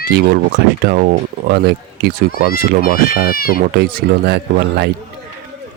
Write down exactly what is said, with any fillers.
কি বলবো, খাসিটাও অনেক কিছুই কম ছিল, মশলা তো মোটেই ছিল না, একেবারে লাইট।